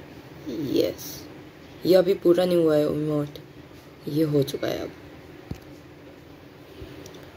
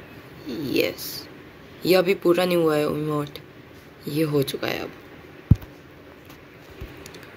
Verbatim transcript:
Yes, ये अभी पूरा नहीं हुआ है इमोट, ये हो चुका है अब।